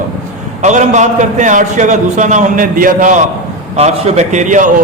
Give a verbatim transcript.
अगर हम बात करते हैं आर्टशिया का दूसरा नाम हमने दिया था आर्शियोबैक्टीरिया और